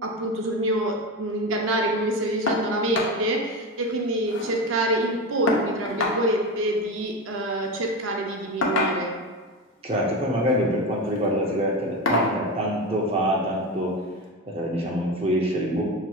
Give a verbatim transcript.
Appunto sul mio, mhmm, ingannare, come stavi dicendo, la mente e quindi cercare "impormi" tra virgolette di, uhm, cercare di diminuire. Certo, poi magari per quanto riguarda la sigaretta elettronica tanto fa tanto, ehm, diciamo influisce l'imbo